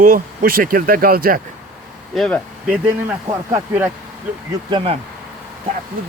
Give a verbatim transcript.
Bu bu şekilde kalacak. Evet, bedenime korkak yürek yüklemem. Tatlı